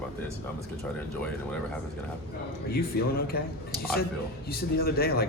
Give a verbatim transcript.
about this, and I'm just gonna try to enjoy it, and whatever happens is gonna happen. Are you feeling okay? Because you said I feel. you said the other day, like